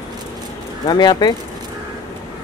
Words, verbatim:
ma'am यहाँ पे